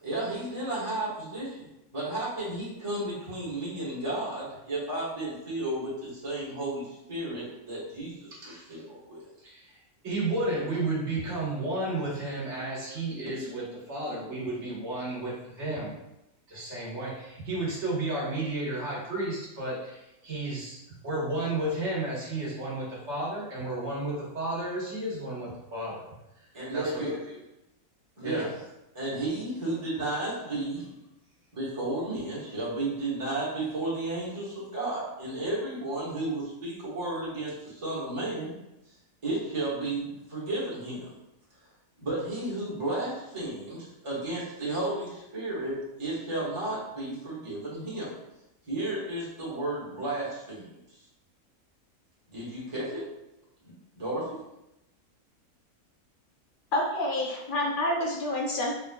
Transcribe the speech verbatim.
Yeah, he's in a high position. But how can he come between me and God if I've been filled with the same Holy Spirit that Jesus was filled with? He wouldn't. We would become one with him as he is with the Father. We would be one with him the same way. He would still be our mediator high priest, but he's we're one with him as he is one with the Father, and we're one with the Father as he is one with the Father. And that's what yeah. yeah. And he who denies me before men shall be denied before the angels of God. And everyone who will speak a word against the Son of Man, it shall be forgiven him. But he who blasphemes against the Holy Spirit, it shall not be forgiven him. Here is the word blasphemes. Did you catch it, Dorothy? Okay, um, I was doing some